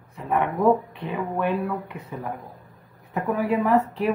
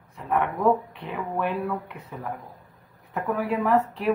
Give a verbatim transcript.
Se largó, qué bueno que se largó. ¿Está con alguien más? Qué